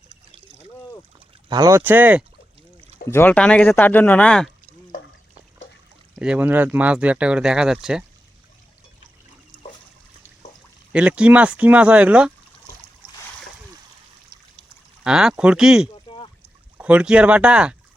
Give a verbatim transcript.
ভালো হচ্ছে, জল টানে গেছে তার জন্য না। এই যে বন্ধুরা মাছ দু একটা করে দেখা যাচ্ছে। এগুলো কি মাছ, কি মাছ হয় এগুলো? হ্যাঁ খড়কি, খড়কি আর বাটা।